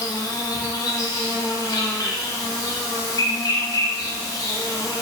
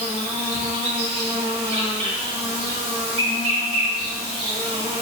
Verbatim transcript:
(no speech)